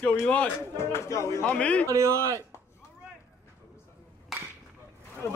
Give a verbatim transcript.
Go, Eli. Let's go, Eli. On me. On Eli.